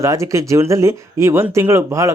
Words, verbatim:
ರಾಜಕೀಯ ಜೀವನದಲ್ಲಿ ಈ ಒಂದು ತಿಂಗಳು ಬಹಳ